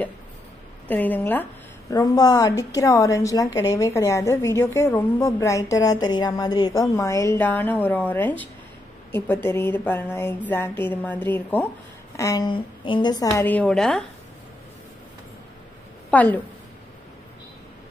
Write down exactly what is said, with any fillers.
தெரியுதுங்களா? ரொம்ப அடிக்கிற ஆரஞ்சுலாம் கிடையவே கிடையாது. வீடியோக்கே ரொம்ப பிரைட்டராக தெரிகிற மாதிரி இருக்கும். மைல்டான ஒரு ஆரஞ்சு இப்போ தெரியுது பாருங்கள். எக்ஸாக்ட் இது மாதிரி இருக்கும். அண்ட் இந்த சாரியோட பல்லு